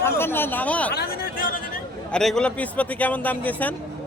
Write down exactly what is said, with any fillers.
আর এগুলো পিসপাতি কেমন দাম দিয়েছেন?